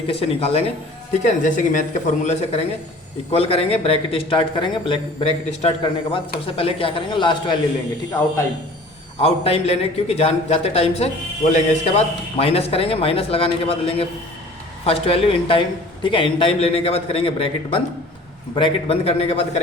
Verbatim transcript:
कैसे निकालेंगे, ठीक है। जैसे कि मैथ के फॉर्मूले से करेंगे, इक्वल करेंगे, ब्रैकेट स्टार्ट करेंगे, ब्रैकेट स्टार्ट करने के बाद सबसे पहले क्या करेंगे, लास्ट वैल्यू लेंगे, ठीक है, आउट टाइम आउट टाइम लेने क्योंकि जान जाते टाइम से वो लेंगे। इसके बाद माइनस करेंगे, माइनस लगाने के बाद लेंगे फर्स्ट वैल्यू इन टाइम, ठीक है। इन टाइम लेने के बाद करेंगे ब्रैकेट बंद, ब्रैकेट बंद करने के बाद